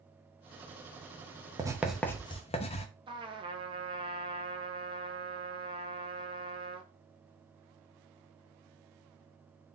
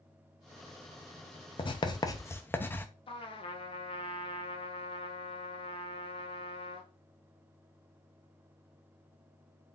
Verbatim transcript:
(no speech)